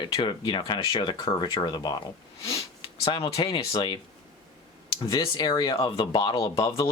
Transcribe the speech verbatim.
to, you know, kind of show the curvature of the bottle. Simultaneously, this area of the bottle above the